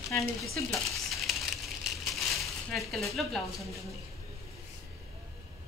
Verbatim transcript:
And ఇది వచ్చేసి blouse red కలర్లో బ్లౌజ్ ఉంటుంది.